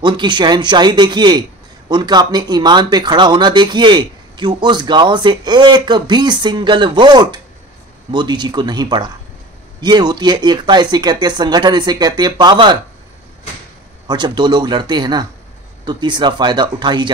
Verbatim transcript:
उनकी शहनशाही देखिए, उनका अपने ईमान पे खड़ा होना देखिए कि उस गांव से एक भी सिंगल वोट मोदी जी को नहीं पड़ा। ये होती है एकता, इसे कहते हैं संगठन, इसे कहते हैं पावर। और जब दो लोग लड़ते हैं ना तो तीसरा फायदा उठा ही